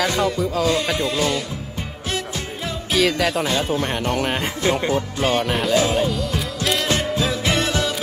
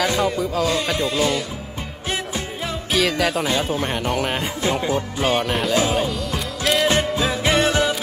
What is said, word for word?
เข้าปุ๊บเอากระจกลงพี่ได้ตอนไหนแล้วโทรมาหาน้องนะน้องโพสรอนานแล้วอะไร